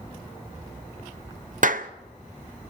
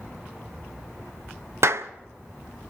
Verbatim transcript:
(no speech)